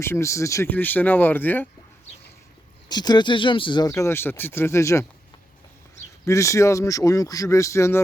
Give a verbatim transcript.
Şimdi size çekilişte ne var diye titreteceğim sizi arkadaşlar, titreteceğim. Birisi yazmış oyun kuşu besleyenler